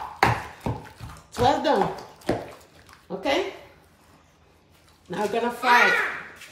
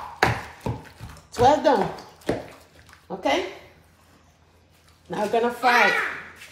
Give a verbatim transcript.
Well done. Okay? Now we're gonna fry it.